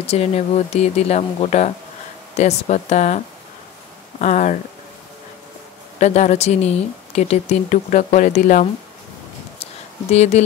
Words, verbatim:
চেড়ে নেব। দিয়ে দিলাম গোটা তেজপাতা আর একটা দারুচিনি কেটে তিন টুকরা করে দিলাম। দিয়ে দিলাম